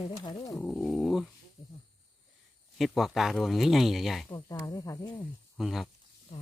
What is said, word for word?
เฮ็ดปวกตาดวงนี้ใหญ่เลยใหญ่ปวกตาด้วยค่ะเนี่ยคุณครับ